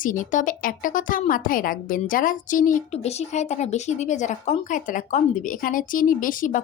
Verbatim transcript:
চিনি। তবে একটা কথা মাথায় রাখবেন, যারা চিনি একটু বেশি খায় তারা বেশি দিবে, যারা কম খায় তারা কম দিবে। এখানে চিনি বেশি বা